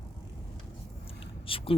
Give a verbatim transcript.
십구